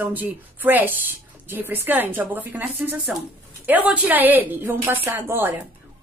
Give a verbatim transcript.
de fresh, de refrescante, a boca fica nessa sensação. Eu vou tirar ele e vamos passar agora